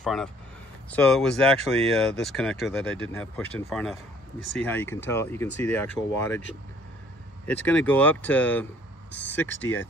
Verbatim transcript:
far enough. So it was actually uh, this connector that I didn't have pushed in far enough. You see how you can tell, you can see the actual wattage. It's going to go up to sixty, I